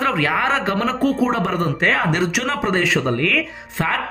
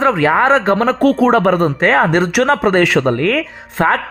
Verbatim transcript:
ಯಾರ ಗಮನಕ್ಕೂ ಕೂಡ ಬರದಂತೆ ಆ ನಿರ್ಜನ ಪ್ರದೇಶದಲ್ಲಿ ಫ್ಯಾಕ್ಟ್